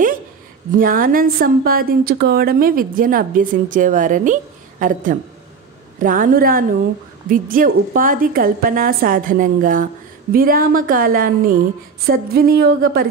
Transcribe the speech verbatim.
జ్ఞానం సంపాదించుకోవడమే విద్యను అభ్యసించేవారని అర్థం. రాను రాను విద్య ఉపాధి కల్పనా సాధనంగా విరామ కాలాన్ని సద్వినియోగపరి